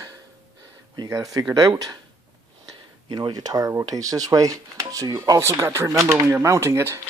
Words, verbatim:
when you got to figure it out. You know your tire rotates this way, so you also got to remember when you're mounting it